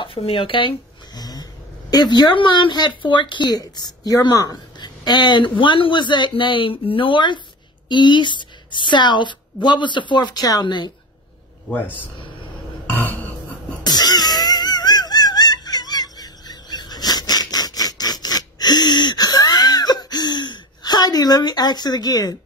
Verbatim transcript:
For me, okay? Mm-hmm. If your mom had four kids, your mom, and one was that named North, East, South, what was the fourth child name? West. Heidi, let me ask it again.